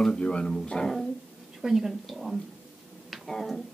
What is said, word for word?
One of your animals then. Uh, which one are you going to put on? Uh,